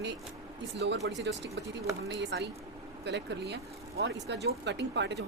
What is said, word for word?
इस lower body से जो स्टिक बची थी वो हमने ये सारी कलेक्ट कर ली है और इसका जो कटिंग पार्ट है जो